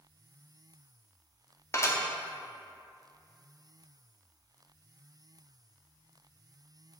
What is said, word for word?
(no speech)